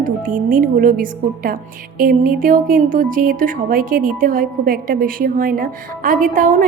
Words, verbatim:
দু তিন দিন হলো বিস্কুটটা। এমনিতেও কিন্তু যেহেতু সবাইকে দিতে হয় খুব একটা বেশি হয় না, আগে তাও না